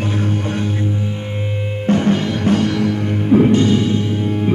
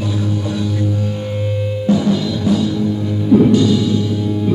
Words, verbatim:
(no speech)